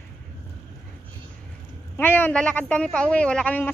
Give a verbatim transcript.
Ngayon, lalakad kami pa uwi. Wala kaming